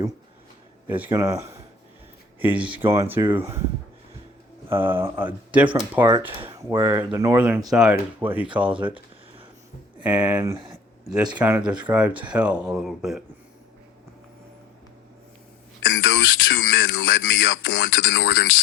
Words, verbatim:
It's gonna, he's going through uh, a different part where the northern side is what he calls it, and this kind of describes hell a little bit. And those two men led me up onto the northern side.